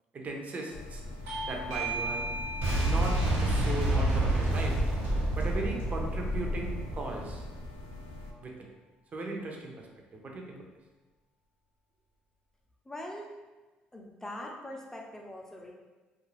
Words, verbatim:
It insists that while you are not the sole author of your life, but a very contributing cause with it. So, very interesting perspective. What do you think of this? Well, that perspective also